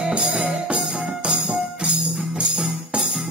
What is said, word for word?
(no speech)